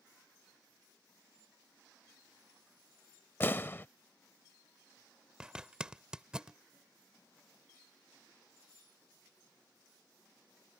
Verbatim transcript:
(no speech)